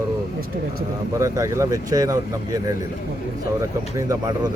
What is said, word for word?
ಅವರು ಬರೋಕ್ಕಾಗಿಲ್ಲ, ವೆಚ್ಚ ಏನು ಅವ್ರು ನಮಗೇನು ಹೇಳಲಿಲ್ಲ. ಅವರ ಕಂಪ್ನಿಯಿಂದ ಮಾಡಿರೋದು